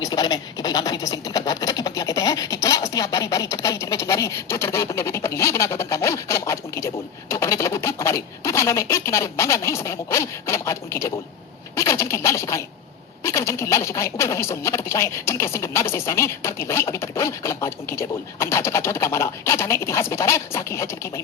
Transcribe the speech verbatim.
इसके बारे में कि भाई रामधारी सिंह दिनकर बहुत गजब की पंक्तियां कहते हैं कि चला अस्तियां बारी बारी चटकाई जिनमें चिंगारी जो चढ़ गए पुण्य वेदी पर लिए बिना गर्दन का मोल कलम आज उनकी जय बोल जो अगले तलबु दीप हमारे तूफानों में एक किनारे मांगा नहीं स्नेह मुखोल कलम आज उनकी जय बोल पीकर जिनकी लाल शिखाएं पीकर जिनकी लाल शिखाएं उगल रही सो लपट दिशाएं जिनके सिंह नाद से सहमी धरती रही अभी तक डोल कलम आज उनकी जय बोल अंधा चका चौथ का मारा क्या जाने इतिहास बेचारा साकी है जिनकी